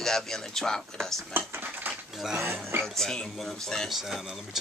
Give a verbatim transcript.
You gotta be on the drop with us, man. You know what I mean? Team, you know what I'm saying?